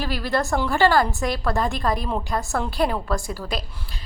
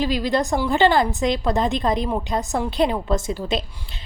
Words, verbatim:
विविध संघटनांचे पदाधिकारी मोठ्या संख्येने उपस्थित होते।